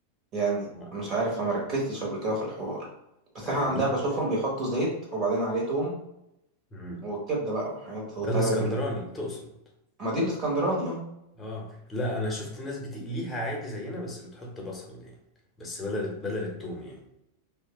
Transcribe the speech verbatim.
يعني مش عارف، أنا مركزتش قبل كده في الحوار. بس احنا عندنا بشوفهم بيحطوا زيت وبعدين عليه توم مم. والكبدة بقى وحاجات ده وتابل. الاسكندراني تقصد؟ ما دي الاسكندراني اه. اه لا، انا شفت ناس بتقليها عادي زينا بس بتحط بصل يعني، بس بدل بدل التوم يعني.